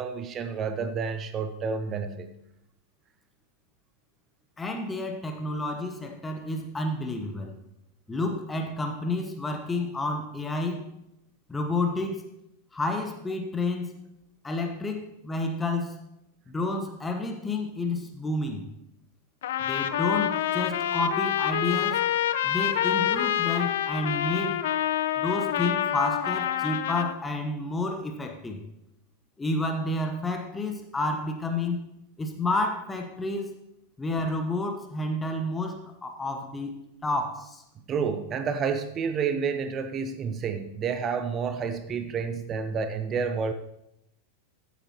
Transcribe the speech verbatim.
vision rather than short term benefit. And their technology sector is unbelievable. Look at companies working on A I, robotics, high speed trains, electric vehicles, drones, everything is booming. They don't just copy ideas, they improve them and make those things faster, cheaper, and more effective. Even their factories are becoming smart factories where robots handle most of the tasks. True, and the high speed railway network is insane. They have more high speed trains than the entire world